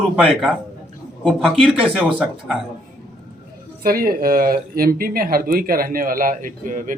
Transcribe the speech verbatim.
रुपए का वो फकीर कैसे हो सकता है? सर, ये एमपी में हरदोई का रहने वाला एक